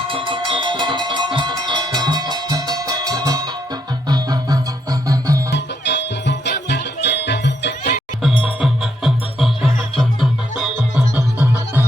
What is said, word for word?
(no speech)